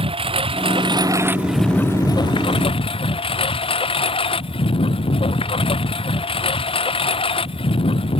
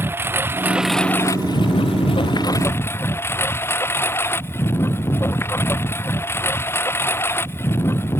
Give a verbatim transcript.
(no speech)